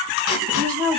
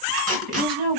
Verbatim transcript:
There's no